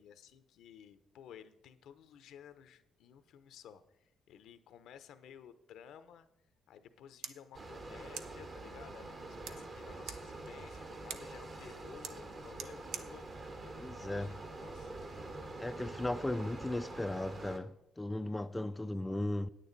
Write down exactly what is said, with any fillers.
E assim que, pô, ele tem todos os gêneros em um filme só. Ele começa meio drama, aí depois vira uma comédia, tá ligado? Pois é. É, aquele final foi muito inesperado, cara. Todo mundo matando todo mundo.